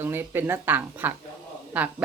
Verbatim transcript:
ตรงนี้เป็นหน้าต่างผักผัก